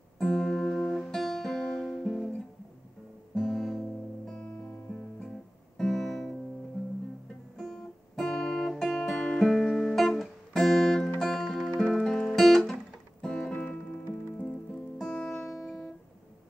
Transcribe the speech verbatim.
(no speech)